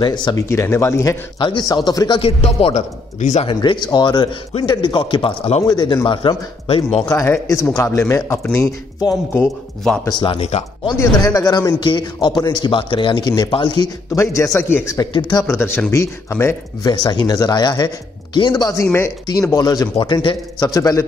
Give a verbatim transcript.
सभी की रहने वाली हैं। हालांकि साउथ अफ्रीका के टॉप ऑर्डर रीजा हेंड्रिक्स और क्विंटन डिकॉक के पास अलॉन्ग विद एडन मार्करम भाई मौका है इस मुकाबले में अपनी फॉर्म को वापस लाने का। ऑन दी अदर हैंड अगर हम इनके ओपोनेंट्स की बात करें यानी कि नेपाल की, तो भाई जैसा कि एक्सपेक्टेड था प्रदर्शन भी हमें वैसा ही नजर आया है। गेंदबाजी में तीन बॉलर्स इंपॉर्टेंट है। सबसे पहले